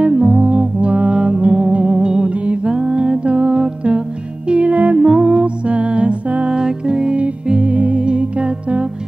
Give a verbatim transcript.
Mon roi, mon divin docteur, il est mon saint sacrificateur.